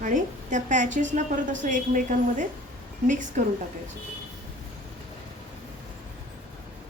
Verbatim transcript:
आणि त्या पॅचेसला परत असं एकमेकांमध्ये मिक्स करून टाकायचं.